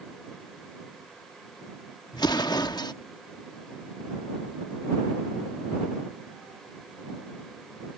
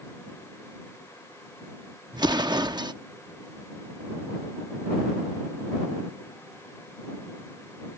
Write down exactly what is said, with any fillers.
(no speech)